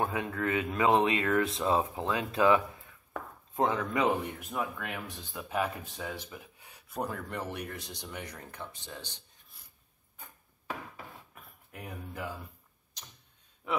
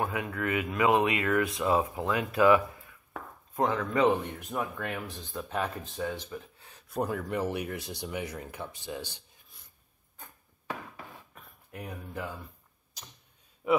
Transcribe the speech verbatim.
four hundred milliliters of polenta, four hundred milliliters, not grams as the package says, but four hundred milliliters as the measuring cup says. And um, oh,